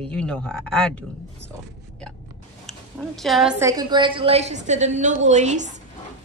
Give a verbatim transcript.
You know how I do. So, yeah. Why don't y'all say congratulations to the newlies?